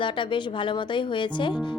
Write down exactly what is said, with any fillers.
দাওয়াটা বেশ ভালো মতোই হয়েছে।